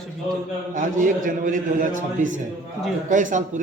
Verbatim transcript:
आज एक जनवरी दो हज़ार छब्बीस है, तो कई साल पूरे